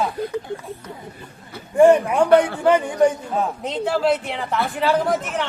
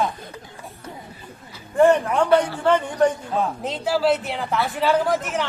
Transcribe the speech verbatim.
நான் பைத்தியமா நீ பைத்தியமா? நீ தான் பைத்தியம். நான் தவசி நாடகமா வச்சுக்கிறேன்.